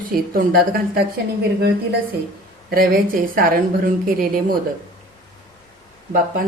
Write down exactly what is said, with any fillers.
तोंडात घालता क्षणी विरघळतील असे रव्याचे सारण भरून केलेले मोदक. बाप्पा